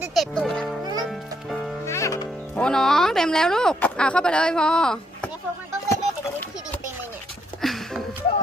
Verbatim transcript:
เจ็บตูดอ่ะโอ้น้องเต็มแล้วลูกอ่ะเข้าไปเลยพอเนี่ยพวกมันต้องเล่นๆแต่เป็นวิธีดีเป็นไงเนี่ย